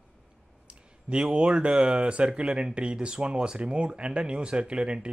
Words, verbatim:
The old uh, circular entry, this one was removed and a new circular entry